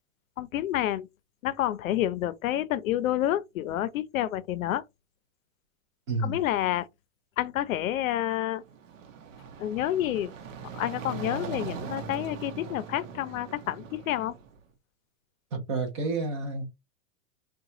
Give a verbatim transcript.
Con kiến mèn nó còn thể hiện được cái tình yêu đôi lứa giữa Giselle và Thị Nở. Ừ. Không biết là anh có thể uh, nhớ gì, anh có còn nhớ về những cái chi tiết nào khác trong uh, tác phẩm Giselle không? Thật ra cái